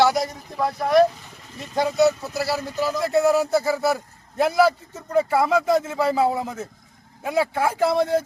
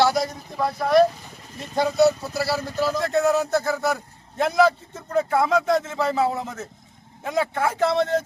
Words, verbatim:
दादागिरीची भाषा आहे। मी खरं तर पत्रकार मित्रांनो केदारांचं खरं तर यांना किती पुढे कामच नाही दिली पाहिजे मावळामध्ये, यांना काय काम